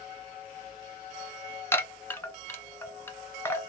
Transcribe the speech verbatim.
(no speech)